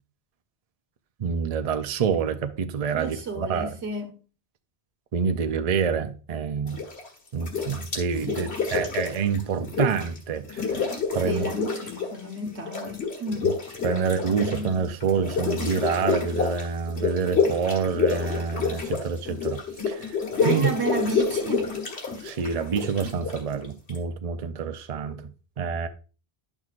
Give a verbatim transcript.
mm, dal sole, capito? Dai Dal raggi sole, solari. sì. Quindi devi avere, eh, devi- de- è, è- è importante Sì, le prendere, luci sono fondamentali. Mm. prendere luce, prendere il sole, insomma, girare, vedere, vedere cose, eccetera, eccetera. Hai una Quindi bella bici? sì, la bici è abbastanza bella, molto molto interessante. Eh,